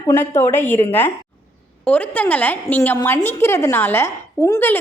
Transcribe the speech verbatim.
குணத்தோடு இருங்க. ஒருத்தங்களை நீங்கள் மன்னிக்கிறதுனால உங்களுக்கு